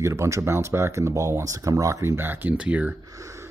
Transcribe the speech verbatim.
You get a bunch of bounce back and the ball wants to come rocketing back into your